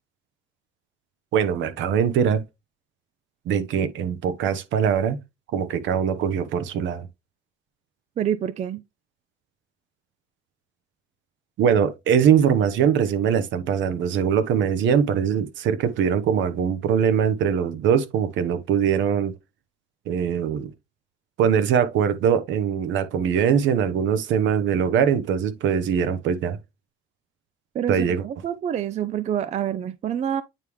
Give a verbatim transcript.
Bueno, me acabo de enterar de que en pocas palabras, como que cada uno cogió por su lado. Pero ¿y por qué? Bueno, esa información recién me la están pasando. Según lo que me decían, parece ser que tuvieron como algún problema entre los dos, como que no pudieron eh, ponerse de acuerdo en la convivencia, en algunos temas del hogar, entonces pues decidieron pues ya, Pero hasta ahí seguro llegó. fue por eso, porque, a ver, no es por nada.